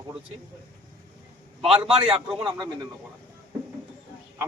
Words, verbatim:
করেছি, বারবার এই আক্রমণ আমরা মেনে নেব না।